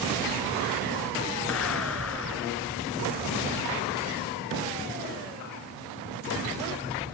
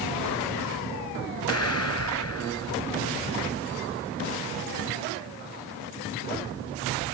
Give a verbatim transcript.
(no speech)